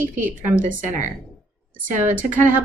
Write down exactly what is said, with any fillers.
feet from the center. So to kind of help